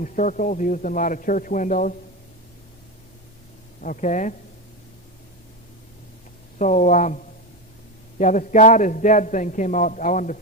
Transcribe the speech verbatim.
circles used in a lot of church windows. Okay? So, um, yeah, this God is dead thing came out. I wanted to